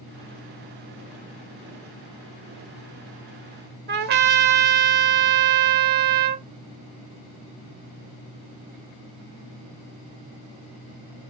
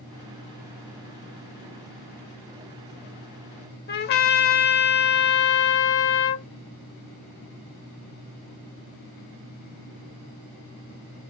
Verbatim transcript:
(no speech)